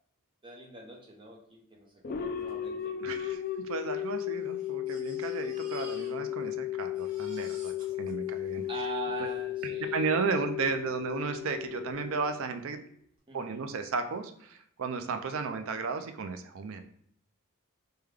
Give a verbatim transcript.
Una linda noche, ¿no? Aquí que nos encontramos nuevamente. Pues algo así, ¿no? Como que bien calladito, pero a la misma vez con ese calor tan denso, que ni me cae bien. Pues, Ah, sí. dependiendo de, un- de, de donde uno esté, que yo también veo a esa gente Ujú. poniéndose sacos cuando están pues a noventa grados y con esa humedad.